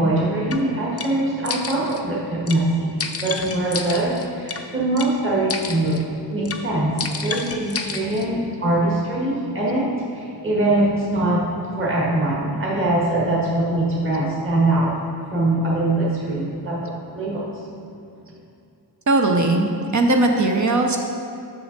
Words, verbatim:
Embroidery at first I thought it looked messy, but the more I looked, the more it started to make sense. There's a certain artistry in it, even if it's not for everyone. I guess uh, that's what makes brands stand out from other luxury level labels. Totally. And the materials?